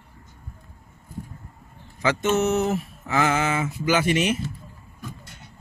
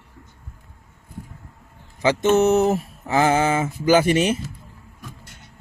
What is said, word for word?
Satu uh, sebelah sini